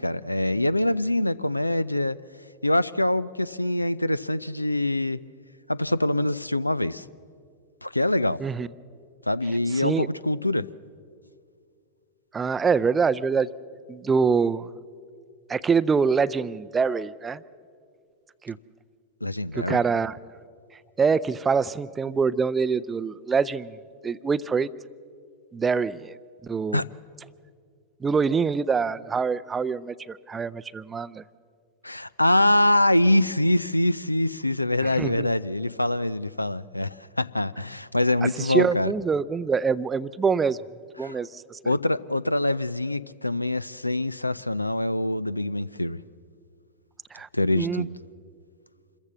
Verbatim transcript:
cara. É, e é bem levezinho, né? Comédia. E eu acho que é algo que, assim, é interessante de a pessoa pelo menos assistir uma vez. Porque é legal, Uhum. sabe? E é um Sim, pouco de cultura. ah, é verdade, verdade. Do. É aquele do Legendary, né? Que, que o Legendary. cara. É, que ele fala assim, tem um bordão dele do Legend. Wait for it. Dairy. Do. Do loirinho ali da How, How You Met Your, How You Met Your Mother. Ah, isso, isso, isso, isso, isso, é verdade, é verdade. Ele fala mesmo, ele fala. É. Mas é muito Assisti bom, cara. alguns, alguns é, é muito bom mesmo. Muito bom mesmo essa série. Outra, outra levezinha que também é sensacional é o The Big Bang Theory. Teoria de Hum, tudo.